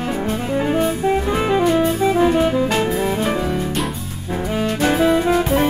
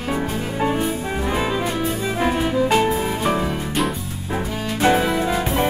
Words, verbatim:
(no speech)